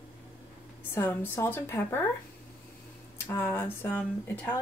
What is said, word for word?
some salt and pepper, uh, some Italian